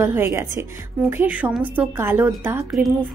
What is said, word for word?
হয়ে গেছে, মুখের সমস্ত কালো দাগ রিমুভ